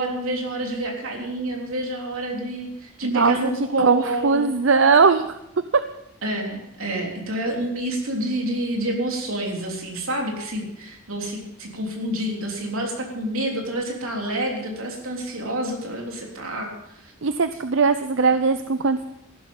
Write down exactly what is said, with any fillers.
Eu não vejo a hora de ver a carinha, não vejo a hora de, de pegar Nossa, no que colo. confusão! É, é, então é um misto de, de, de emoções, assim, sabe? Que se, vão se, se confundindo, assim. Uma hora você tá com medo, outra hora você tá alegre, outra hora você tá ansiosa, outra hora você tá... E você descobriu essas gravidezes com quanto